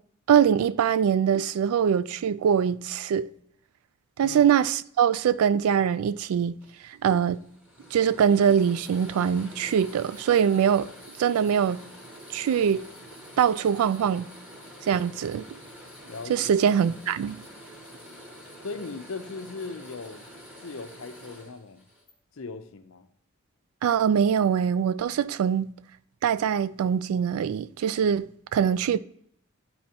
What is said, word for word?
二零一八年的时候有去过一次，但是那时候是跟家人一起，呃，就是跟着旅行团去的，所以没有真的没有去到处晃晃这样子，就时了解。间很赶。所以你这次是有自由开车的那种自由行吗？呃，没有诶，我都是纯待在东京而已，就是可能去